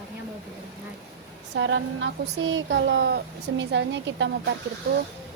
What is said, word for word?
Mau saran aku sih kalau semisalnya kita mau parkir tuh